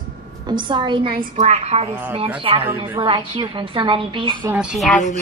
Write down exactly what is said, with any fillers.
I'm sorry, nice black hearted uh, man shackling his little I Q from so many bee stings she has.